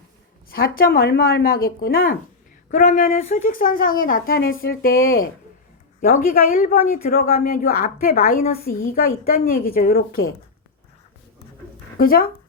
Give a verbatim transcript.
사 점 얼마 얼마겠구나. 그러면은 수직선상에 나타냈을 때 여기가 일 번이 들어가면 요 앞에 마이너스 이가 있다는 얘기죠. 요렇게. 그죠?